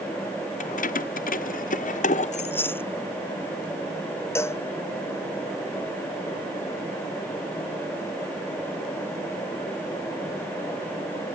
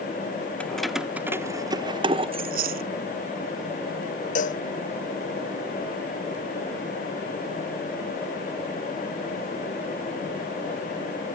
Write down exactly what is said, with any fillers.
(no speech)